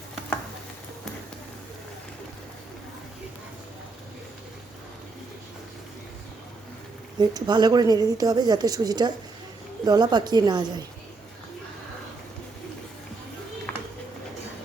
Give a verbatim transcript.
একটু ভালো করে নেড়ে দিতে হবে যাতে সুজিটা দলা পাকিয়ে না যায়।